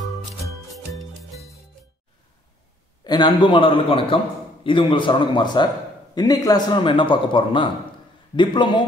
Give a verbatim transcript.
என் அன்பு மாணவர்களுக்கு வணக்கம். இது உங்கள் சரவணகுமார் சார். இன்னைக்கு கிளாஸ்ல நம்ம என்ன பார்க்க போறோம்னா டிப்ளமோ